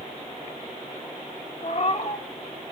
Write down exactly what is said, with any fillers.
(no speech)